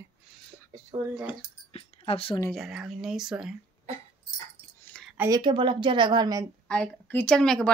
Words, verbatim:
सुंदर। अब सोने जा रहा है, अभी नहीं सोए हैं। आ एक बल्ब जल रहा है घर में, किचन में एक